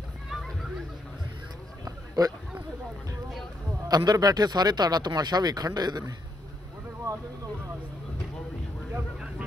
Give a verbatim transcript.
अंदर बैठे सारे ताड़ा तमाशा वेखण दे ने।